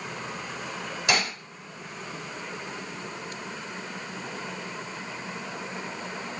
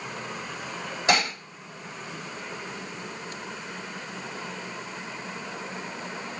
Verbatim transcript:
(no speech)